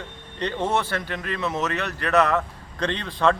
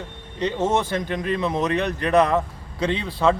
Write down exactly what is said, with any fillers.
ਇਹ ਉਹ ਸੈਂਟੈਨਰੀ ਮੈਮੋਰੀਅਲ ਜਿਹੜਾ ਕਰੀਬ ਸਾਢੇ